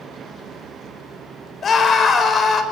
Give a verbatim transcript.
(no speech)